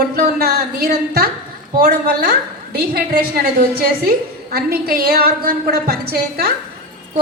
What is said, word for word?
ఒంట్లో ఉన్న నీరంతా పోవడం వల్ల డీహైడ్రేషన్ అనేది వచ్చేసి అన్ని ఇంకా ఏ ఆర్గాన్ కూడా పనిచేయక